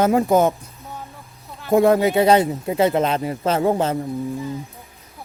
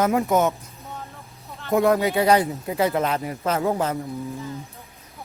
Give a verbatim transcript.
มันกอกคนละใกล้ๆนี่ใกล้ๆตลาดนี่ป้าโรงพยาบาล